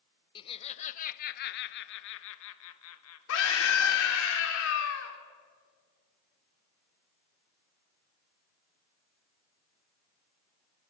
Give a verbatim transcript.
(no speech)